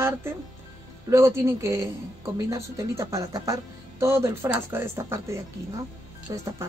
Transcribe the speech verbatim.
parte. Luego tienen que combinar su telita para tapar todo el frasco de esta parte de aquí, ¿no? Toda esta parte.